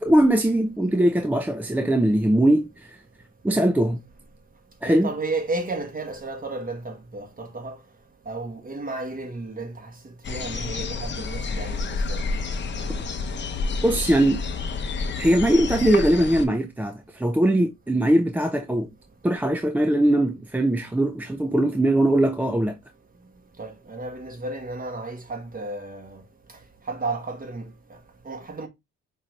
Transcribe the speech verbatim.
المهم يا سيدي قمت جاي كاتب عشر اسئله كده من اللي يهموني وسالتهم. حلو. طب هي ايه كانت هي الاسئله يا ترى اللي انت اخترتها، او ايه المعايير اللي انت حسيت فيها ان هي تحدد الناس يعني؟ بص يعني هي المعايير بتاعتي هي غالبا هي المعايير بتاعتك، فلو تقول لي المعايير بتاعتك او تقترح عليا شويه معايير، لان انا فاهم مش حاضر مش حاططهم كلهم في دماغي وانا اقول لك اه او لا. طيب انا بالنسبه لي ان انا انا عايز حد حد على قدر حد